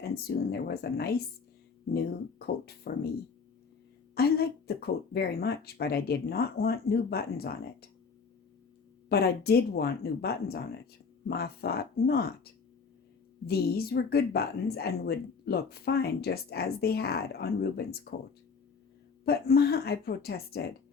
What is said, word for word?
and soon there was a nice new coat for me. I liked the coat very much, but I did not want new buttons on it. But I did want new buttons on it. Ma thought not. These were good buttons and would look fine just as they had on Reuben's coat. But Ma, I protested,